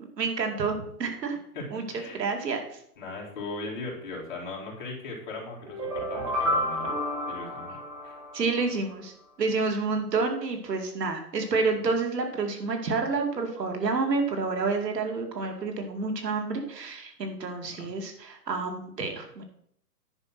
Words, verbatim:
Me encantó. Muchas gracias. Nada, estuvo bien divertido. O sea, no, no creí que fuéramos a filosofar tanto, pero mira, sí lo hicimos. Sí, lo hicimos. Lo hicimos un montón y pues nada. Espero entonces la próxima charla. Por favor, llámame. Por ahora voy a hacer algo de comer porque tengo mucha hambre. Entonces, am, te dejo. Bueno,